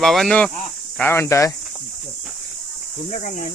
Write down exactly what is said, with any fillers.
बाबांनो काय म्हणताय?